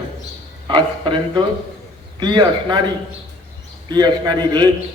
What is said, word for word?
आजपर्यंत ती असणारी ती असणारी रेख